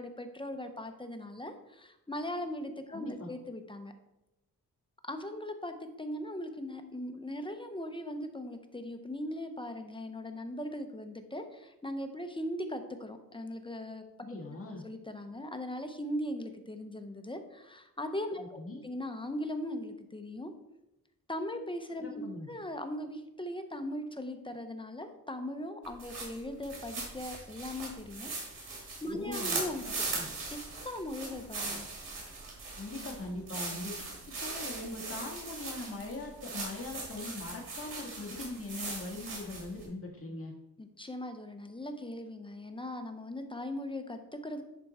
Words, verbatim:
பெற்றோர்கள் பார்த்ததுனால, மலையாள மீடியத்துக்கு அவங்கள கண்டிப்பா. சேர்த்து விட்டாங்க. அவங்கள பார்த்துக்கிட்டிங்கன்னா, உங்களுக்கு நெ ம் நெறைய மொழி வந்து இப்போ உங்களுக்கு தெரியும். இப்ப நீங்களே பாருங்களேன், என்னோட நண்பர்களுக்கு வந்துட்டு, நாங்க எப்படியும் ஹிந்தி கத்துக்கிறோம். எங்களுக்கு அப்படியா? பள்ளிக்கூடத்தில சொல்லி தராங்க. அதனால ஹிந்தி எங்களுக்கு தெரிஞ்சிருந்தது. அதே மாரி சரி. பார்த்துக்கிட்டிங்கன்னா, ஆங்கிலமும் எங்களுக்கு தெரியும். தமிழ் சிறப்புங்க. பேசுறவங்களுக்கு அவங்க வீட்டிலேயே தமிழ் சொல்லி தர்றதுனால, தமிழும் அவங்களுக்கு எழுத, படிக்க எல்லாமே தெரியும். ஓ! மலையாளமும் அவங்களுக்கு தெரியும். எத்தன மொழிகள் பாருங்க. கண்டிப்பா, கண்டிப்பா. வந்து இப்போ உங்க தாய்மொழியான மலையாளத்த மலையாளத்த வந்து மறக்காம இருக்கிறதுக்கு நீங்க என்னென்ன வழிமுறைகள் வந்து பின்பற்றீங்க? நிச்சயமா இது ஒரு நல்ல கேள்விங்க. ஏன்னா, நம்ம வந்து தாய்மொழிய கத்துக்கிறது